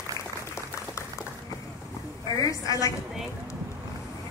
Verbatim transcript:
First, I'd like to thank